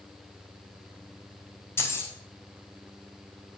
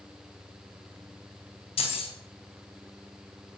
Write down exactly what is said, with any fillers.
(no speech)